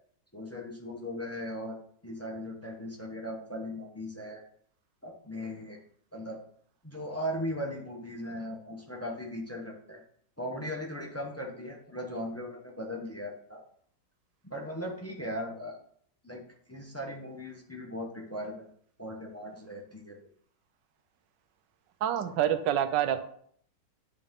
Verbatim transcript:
Social issues हो गए और ये सारी जो टेररिस्ट वगैरह वाली मूवीज हैं अपने, मतलब जो आर्मी वाली मूवीज हैं उसमें काफी फीचर करते हैं। कॉमेडी वाली थोड़ी कम करती है, थोड़ा जॉनर उन्होंने बदल दिया है अपना। बट मतलब ठीक है यार, लाइक इस सारी मूवीज की भी बहुत रिक्वायरमेंट, बहुत डिमांड्स रहती है। हाँ, हर कलाकार